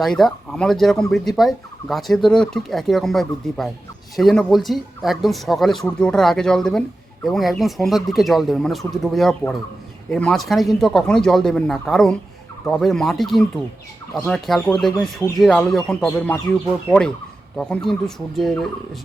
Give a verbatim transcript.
চাহিদা আমাদের যেরকম বৃদ্ধি পায় গাছেদেরও ঠিক একই রকমভাবে বৃদ্ধি পায়। সেই জন্য বলছি একদম সকালে সূর্য ওঠার আগে জল দেবেন এবং একদম সন্ধ্যার দিকে জল দেবেন, মানে সূর্য ডুবে যাওয়ার পরে। এর মাঝখানে কিন্তু কখনোই জল দেবেন না, কারণ টবের মাটি কিন্তু আপনারা খেয়াল করে দেখবেন সূর্যের আলো যখন টবের মাটির উপর পড়ে তখন কিন্তু সূর্যের